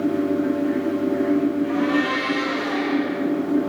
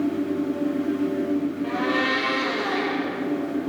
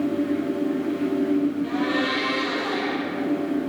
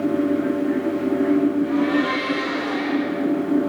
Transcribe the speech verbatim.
(no speech)